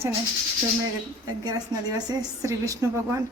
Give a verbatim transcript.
છે ને તો મેં અગિયારસના દિવસે શ્રી વિષ્ણુ ભગવાન